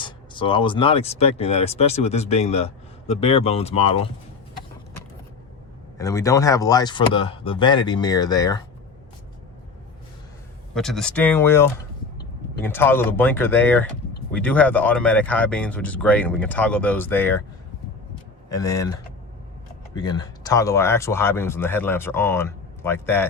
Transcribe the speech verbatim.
So I was not expecting that, especially with this being the, the bare bones model. And then we don't have lights for the, the vanity mirror there. But to the steering wheel, we can toggle the blinker there. We do have the automatic high beams, which is great, and we can toggle those there. And then we can toggle our actual high beams when the headlamps are on, like that.